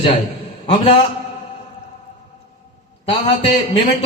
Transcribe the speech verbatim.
যায়। আমরা তার হাতে মেমেন্টো